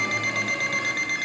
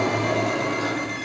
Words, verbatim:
(no speech)